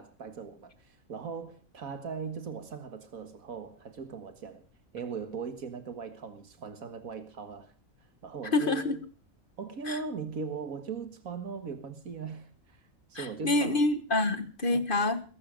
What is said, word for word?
带着我嘛。然后他在就是我上他的车的时候，他就跟我讲，诶，我有多一件那个外套，你穿上那个外套啊。然后我就 OK 咯，你给我我就穿咯，没有关系啊。所以我就你穿。你嗯，对，好，